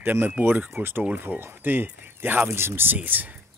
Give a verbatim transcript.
dem man burde kunne stole på. Det, det har vi ligesom set.